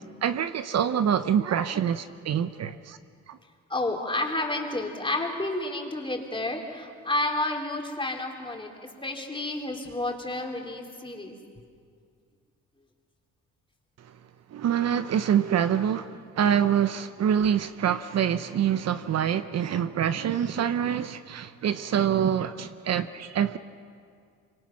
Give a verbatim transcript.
I heard it's all about impressionist painters. Oh, I haven't it. I have been meaning to get there. I'm a huge fan of Monet, especially his Water Lilies series. Manat is incredible. I was really struck by his use of light in Impression Sunrise. It's so eff-